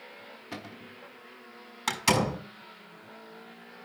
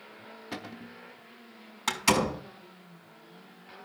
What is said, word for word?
(no speech)